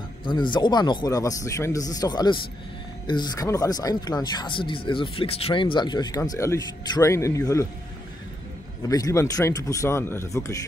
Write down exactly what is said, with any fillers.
So eine sauber noch oder was? Ich meine, das ist doch alles, das kann man doch alles einplanen. Ich hasse diese, also Flixtrain, sage ich euch ganz ehrlich, Train in die Hölle. Da wäre ich lieber ein Train to Busan, Alter, wirklich.